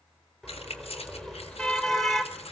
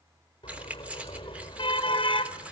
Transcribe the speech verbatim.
(no speech)